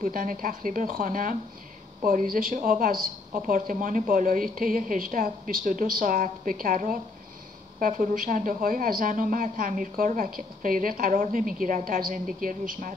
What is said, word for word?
بودن تخریب خانه‌ام با ریزش آب از آپارتمان بالایی طی هجده بیست و دو ساعت به کرات و فروشنده های از زن و مرد، تعمیرکار و غیره قرار نمیگیرد در زندگی روزمره.